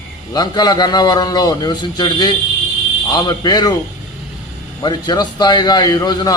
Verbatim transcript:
లంకల గన్నవరంలో నివసించేది. ఆమె పేరు మరి చిరస్థాయిగా ఈ రోజున